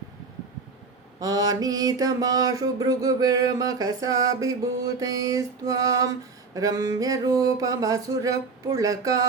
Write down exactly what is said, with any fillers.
आनीतमाशु भृगुभिर्मखसाभिभूतैस्त्वां रम्यरूपमसुरः Phoolka